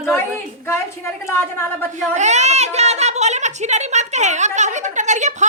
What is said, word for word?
गाय गाय छिनरी के लाज नाला बतिया हो। ए ज्यादा बोले मत, छिनरी मत कहे। अब कहवे तो टंगरिया